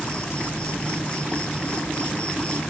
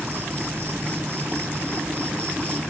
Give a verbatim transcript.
(no speech)